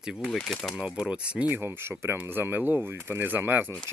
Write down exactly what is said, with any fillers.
ті вулики там наоборот снігом, що прям замело, вони замерзнуть.